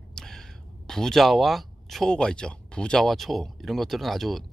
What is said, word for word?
부자와 초가 있죠. 부자와 초, 이런 것들은 아주